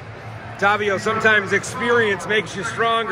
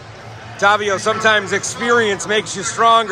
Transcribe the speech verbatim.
Tavio, sometimes experience makes you stronger.